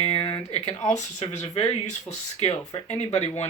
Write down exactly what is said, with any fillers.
And it can also serve as a very useful skill for anybody wanting